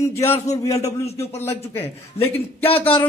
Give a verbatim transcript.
जे R B L W के ऊपर लग चुके हैं, लेकिन क्या कारण